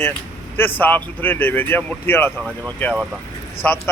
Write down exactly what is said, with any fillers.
ਤੇ ਸਾਫ ਸੁਥਰੇ ਲੇਵੇ ਦੀ ਆ, ਮੁੱਠੀ ਵਾਲਾ ਥਾਣਾ ਜਮਾ ਕਿਆ ਬਾਤਾਂ। ਸੱਤ